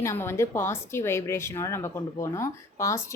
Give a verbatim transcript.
நம்ம வந்து பாசிட்டிவ் வைப்ரேஷனோட நம்ம கொண்டு போகணும். பாசிட்டிவ்